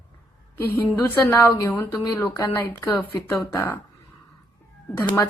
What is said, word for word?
की हिंदूचं नाव घेऊन तुम्ही लोकांना इतकं फितवता, धर्माचं